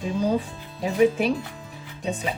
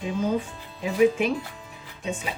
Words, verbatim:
remove everything. Just like